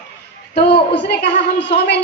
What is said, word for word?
तो उसने कहा हम सौ में